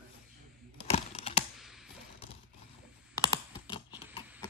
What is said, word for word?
(no speech)